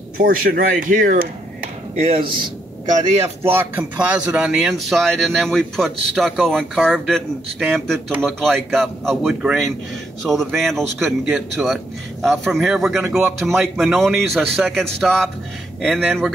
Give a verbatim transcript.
portion right here is got E F block composite on the inside, and then we put stucco and carved it and stamped it to look like a, a wood grain so the vandals couldn't get to it. Uh, from here we're going to go up to Mike Manoni's, a second stop, and then we're